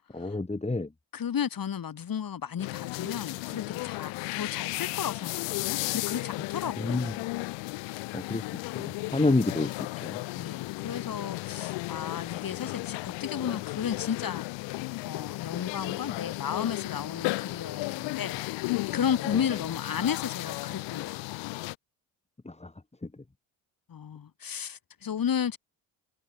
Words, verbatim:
어 네네. 그러면 저는 막 누군가가 많이 받으면 글을 되게 잘 더 잘 쓸 거라고 생각했거든요. 근데 그렇지 않더라고요. 음. 어 그럴 수 있죠. 한오음이 들어올 수 있죠. 네. 그래서 아 이게 사실 지 어떻게 보면 글은 진짜 어 영감과 내 마음에서 나오는 글이어야 되는데 그런 고민을 너무 안 해서 제가 그랬던 것 같아요. 아 네네. 어 그래서 오늘